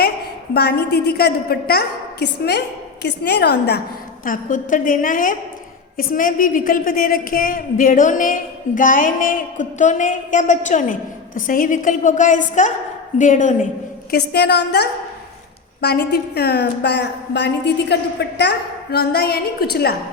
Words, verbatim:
बानी दीदी का दुपट्टा किसमें किसने रौंदा। तो आपको उत्तर देना है। इसमें भी विकल्प दे रखे हैं, भेड़ों ने, गाय ने, कुत्तों ने या बच्चों ने। तो सही विकल्प होगा इसका भेड़ों ने। किसने रौंदा? बानी दी बा, बानी दीदी का दुपट्टा रौंदा यानी कुचला।